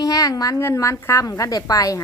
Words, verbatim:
แห้งมันเงินมันคำกันได้ไป